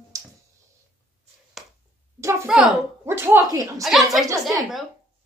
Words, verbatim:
Bro, we're talking. I'm scared. I gotta text my dad, bro.